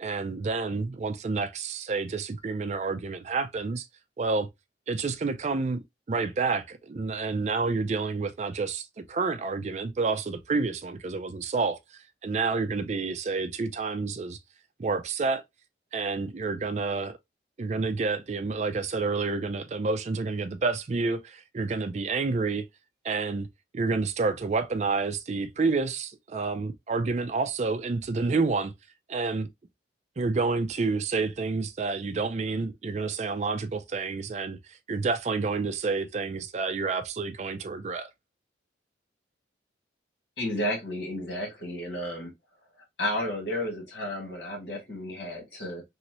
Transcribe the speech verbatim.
And then once the next, say, disagreement or argument happens, well, it's just going to come right back. N- And now you're dealing with not just the current argument, but also the previous one because it wasn't solved. And now you're going to be, say, two times as more upset, and you're gonna you're gonna get the emo- like I said earlier, you're gonna the emotions are gonna get the best of you. You're gonna be angry, and you're gonna start to weaponize the previous um, argument also into the new one. And you're going to say things that you don't mean. You're going to say unlogical things, and you're definitely going to say things that you're absolutely going to regret. Exactly, exactly. And um, I don't know. There was a time when I've definitely had to